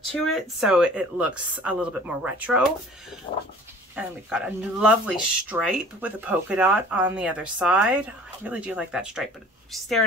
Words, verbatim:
to it, so it looks a little bit more retro. And we've got a lovely stripe with a polka dot on the other side. I really do like that stripe, but if you stare